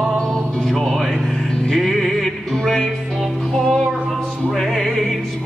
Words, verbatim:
Of joy, in grateful chorus reigns.